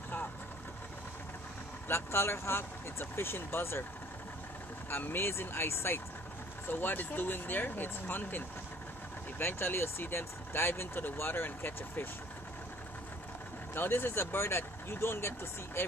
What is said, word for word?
hawk. Black collar hawk, it's a fishing buzzer. Amazing eyesight. So what it's doing there, it's hunting. Eventually you'll see them dive into the water and catch a fish. Now this is a bird that you don't get to see every